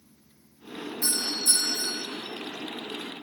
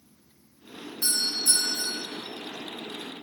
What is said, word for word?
(no speech)